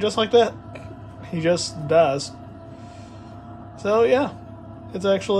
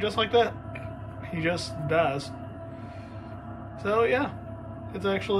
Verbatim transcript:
Just like that. He just dies. So yeah, it's actually